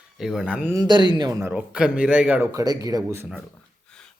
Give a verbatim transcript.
ఇగోండి అందరు ఇన్నే ఉన్నారు, ఒక్క మీరాయిగాడు ఒక్కడే గిడ కూర్చున్నాడు.